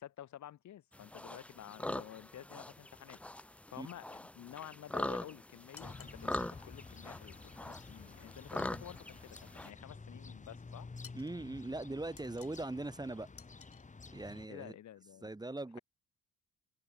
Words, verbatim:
ستة وسبعة امتياز، فانت دلوقتي بقى عنده امتياز هنا في الامتحانات، فهم نوعا ما بيقول الكميه حتى من كل الكميه. انت اللي هو انت كده يعني خمس سنين بس صح؟ امم لا دلوقتي هيزودوا عندنا سنه بقى يعني ايه ده ايه ده ده الصيدله